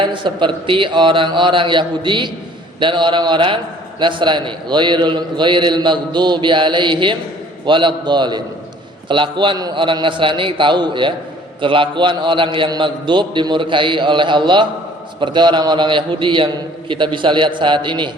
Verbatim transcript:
seperti orang-orang Yahudi dan orang-orang Nasrani. Ghairul ghairil maghdubi alaihim waladdallin. Kelakuan orang Nasrani tahu ya. Kelakuan orang yang maghdub dimurkai oleh Allah seperti orang-orang Yahudi yang kita bisa lihat saat ini.